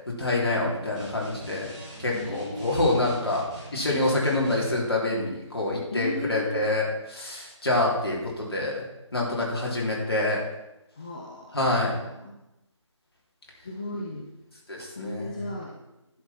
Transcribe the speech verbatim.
歌いなよみたいな感じで結構こうなんか一緒にお酒飲んだりするたびにこう言ってくれて、じゃあっていうことでなんとなく始めて、はい。すごいですね。じゃあ